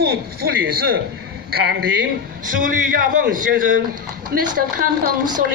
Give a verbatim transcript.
副副理事坎平苏利亚凤先生 ，Mister Kampong Soli